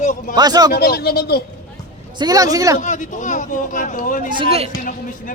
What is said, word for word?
Pasok! Sige lang, sige lang. Sige.